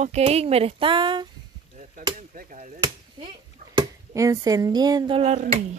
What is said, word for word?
Que Igmer está... Está bien seca, ¿eh? Sí. Encendiendo la hornilla.